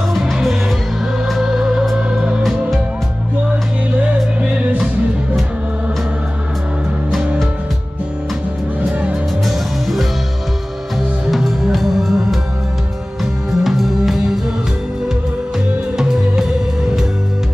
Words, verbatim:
(no speech)